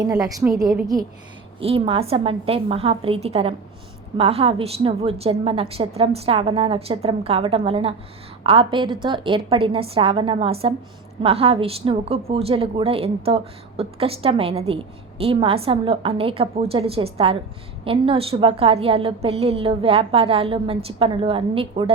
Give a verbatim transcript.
అయిన లక్ష్మీదేవికి ఈ మాసం అంటే మహాప్రీతికరం. మహావిష్ణువు జన్మ నక్షత్రం శ్రావణ నక్షత్రం కావటం వలన ఆ పేరుతో ఏర్పడిన శ్రావణ మాసం మహావిష్ణువుకు పూజలు కూడా ఎంతో ఉత్కృష్టమైనది. ఈ మాసంలో అనేక పూజలు చేస్తారు. ఎన్నో శుభకార్యాలు, పెళ్ళిళ్ళు, వ్యాపారాలు, మంచి పనులు అన్నీ కూడా